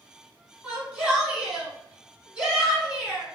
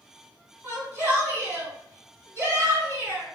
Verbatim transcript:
I'll kill you! Get out of here!